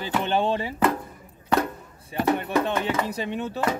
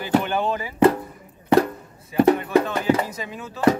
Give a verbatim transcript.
que colaboren, se hacen al costado diez a quince minutos.